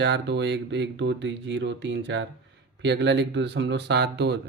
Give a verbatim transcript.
चार दो एक एक दो जीरो तीन चार, फिर अगला लिख दो दशमलव सात दो